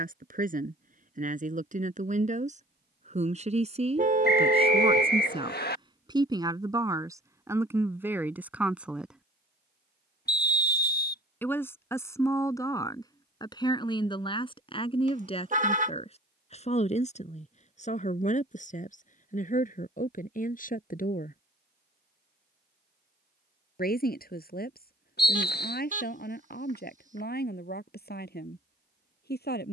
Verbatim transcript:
past the prison, and as he looked in at the windows, whom should he see but Schwartz himself, peeping out of the bars and looking very disconsolate. It was a small dog, apparently in the last agony of death from thirst. I followed instantly, saw her run up the steps, and I heard her open and shut the door. Raising it to his lips, when his eye fell on an object lying on the rock beside him, he thought it